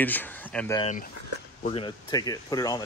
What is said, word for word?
and then we're gonna take it, put it on the